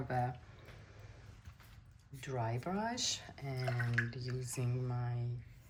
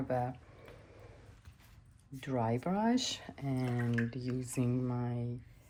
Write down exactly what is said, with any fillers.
A dry brush and using my